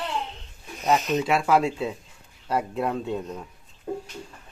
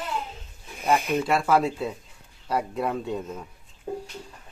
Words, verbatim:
এক লিটার পানিতে এক গ্রাম দিয়ে দেবেন।